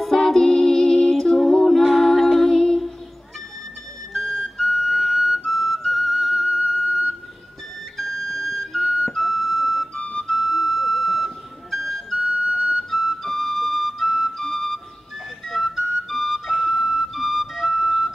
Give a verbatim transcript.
Sadie tonight.